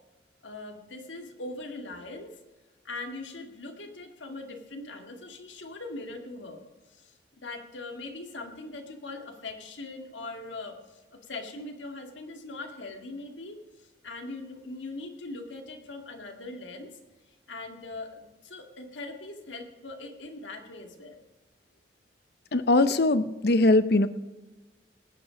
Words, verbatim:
uh, this is over reliance and you should look at it from a different angle. So she showed a mirror to her that uh, maybe something that you call affection or uh, obsession with your husband is not healthy maybe, and you, you need to look at it from another lens. And uh, so uh, therapies help uh, in, in that way as well. And also they help, you know